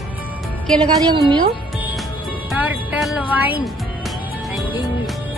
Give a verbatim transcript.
क्या लगा दिया मम्मी? Turtle vine.